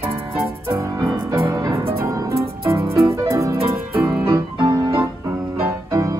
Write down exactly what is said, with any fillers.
(no speech)